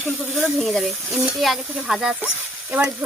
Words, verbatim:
ফুলকপিগুলো ভেঙে যাবে, এমনিতেই আগে থেকে ভাজা আছে। এবার